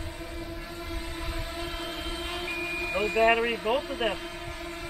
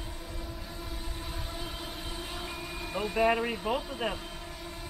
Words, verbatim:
No battery, both of them.